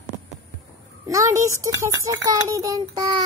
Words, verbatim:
ನೋಡಿ ಎಷ್ಟು ಹೆಸರು ಕಾಡಿದೆ ಅಂತ.